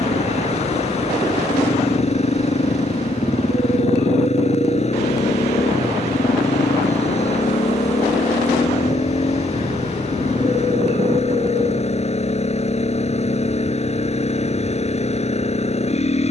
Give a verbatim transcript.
(no speech)